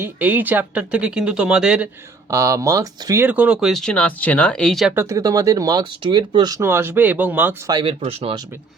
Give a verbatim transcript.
এই চ্যাপ্টার থেকে কিন্তু তোমাদের মার্কস থ্রি এর কোনো কোয়েশ্চেন আসছে না, এই চ্যাপ্টার থেকে তোমাদের মার্কস টু এর প্রশ্ন আসবে এবং মার্কস ফাইভ এর প্রশ্ন আসবে।